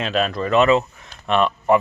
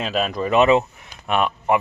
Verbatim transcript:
and Android Auto. Uh,